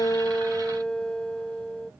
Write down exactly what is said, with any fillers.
(no speech)